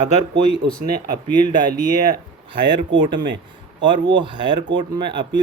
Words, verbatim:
अगर कोई उसने अपील डाली है हायर कोर्ट में और वो हायर कोर्ट में अपील